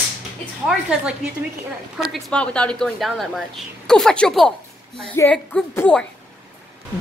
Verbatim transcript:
It's hard because like you have to make it in a perfect spot without it going down that much. Go fetch your ball. Yeah, good boy.